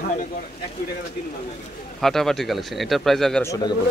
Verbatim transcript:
ফাটাফাটি কালেকশন, এটার প্রাইস এগারোশো টাকা।